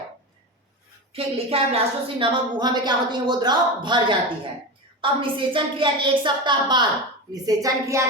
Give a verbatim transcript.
ठीक लिखा है ब्लास्टोसिस्ट नामक गुहा में क्या होती है वो द्रव भर जाती है। अब निषेचन क्रिया के एक सप्ताह बाद निषेचन क्रिया